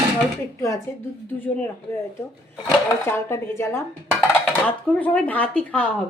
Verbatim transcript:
অল্প একটু আছে, দুজনের হবে হয়তো। আর চালটা ভেজালাম, ভাত করবো, সবাই ভাতই খাওয়া হবে।